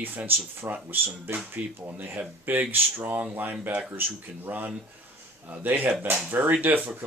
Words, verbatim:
defensive front with some big people, and they have big, strong linebackers who can run. Uh, they have been very difficult.